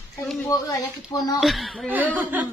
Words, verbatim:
Tunggu aja ke pono.